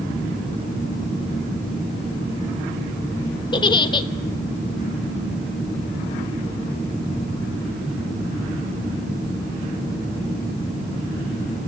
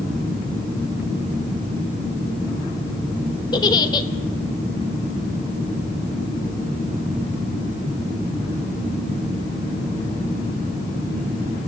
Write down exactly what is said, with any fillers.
(no speech)